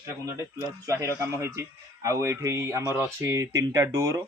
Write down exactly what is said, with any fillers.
ଦେଖନ୍ତୁ ଏଠି ଚୁଆହିର କାମ ହେଇଛି। ଆଉ ଏଠି ଆମର ଅଛି ତିନିଟା ଡୋର